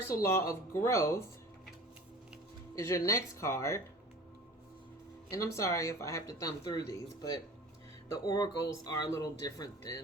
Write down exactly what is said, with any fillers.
Universal Law of Growth is your next card. And I'm sorry if I have to thumb through these, but the oracles are a little different than